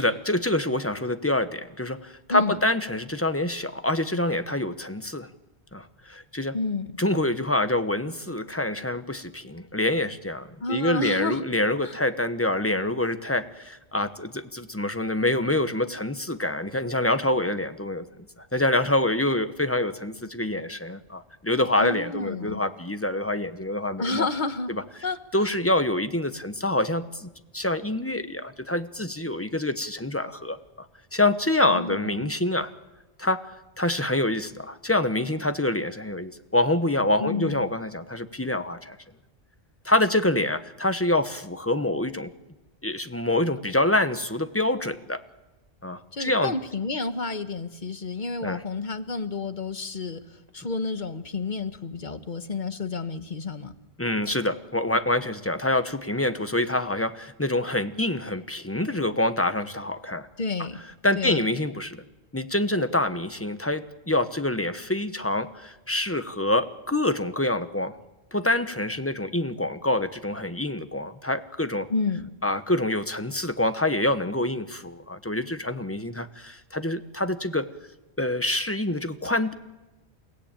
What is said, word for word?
是这个这个是我想说的第二点，就是说它不单纯是这张脸小，而且这张脸它有层次啊。就像中国有句话叫文字看山不喜平，脸也是这样。一个脸如脸如果太单调，脸如果是太啊怎怎怎么说呢？没有没有什么层次感。你看，你像梁朝伟的脸都没有层次，再加上梁朝伟又有非常有层次，这个眼神啊，刘德华的脸都没有，刘德华鼻子、刘德华眼睛、刘德华眉毛，对吧？都是要有一定的层次。它好像自像音乐一样，就他自己有一个这个起承转合啊。像这样的明星啊，他他是很有意思的啊。这样的明星，他这个脸是很有意思。网红不一样，网红就像我刚才讲，他是批量化产生的，他的这个脸啊，他是要符合某一种。也是某一种比较烂俗的标准的啊，就是更平面化一点。其实因为网红它更多都是出的那种平面图比较多，现在社交媒体上嘛。嗯，是的，完完完全是这样。他要出平面图，所以他好像那种很硬很平的这个光打上去它好看。对。啊、但电影明星不是的，你真正的大明星，他要这个脸非常适合各种各样的光。不单纯是那种硬广告的这种很硬的光，它各种、嗯、啊各种有层次的光，它也要能够应付啊。就我觉得这传统明星他他就是他的这个呃适应的这个宽度